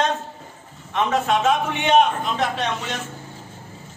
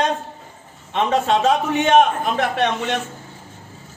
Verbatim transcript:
আমরা সাদা তুলিয়া আমরা একটা অ্যাম্বুলেন্স